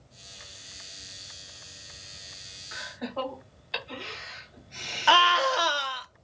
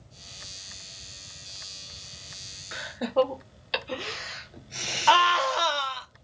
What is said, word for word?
Oh. Ah!